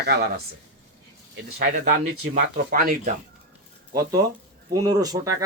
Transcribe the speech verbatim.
Colour আছে। এটা শাড়িটার দাম নিচ্ছি মাত্র পানির দাম কত, পনেরোশো টাকা।